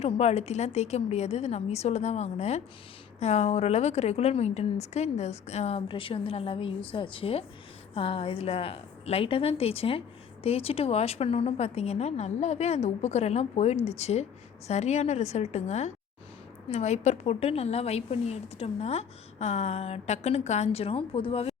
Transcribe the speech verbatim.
ரொம்ப அழுத்திலாம் தேய்க்க முடியாது. இது நான் மீஷோவில் தான் வாங்கினேன். ஓரளவுக்கு ரெகுலர் மெயின்டெனன்ஸ்க்கு இந்த ப்ரஷ் வந்து நல்லாவே யூஸ் ஆச்சு. இதில் லைட்டாக தான் தேய்ச்சேன். தேய்ச்சிட்டு வாஷ் பண்ணோன்னு பார்த்திங்கன்னா நல்லாவே அந்த உப்பு கரையெல்லாம் போயிருந்துச்சு. சரியான ரிசல்ட்டுங்க. இந்த வைப்பர் போட்டு நல்லா வைப் பண்ணி எடுத்துட்டோம்னா டக்குன்னு காஞ்சிரும். பொதுவாகவே